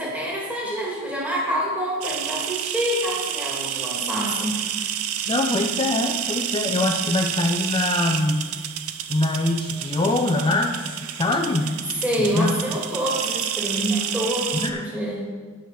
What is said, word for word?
É interessante, né? A gente podia marcar um encontro pra gente assistir, caso tiver algum lançado. Não, pois é, pois é. Eu acho que vai sair na, na H B O, na Max, sabe? Sei, eu assino todos os streams, né? Todos, porque...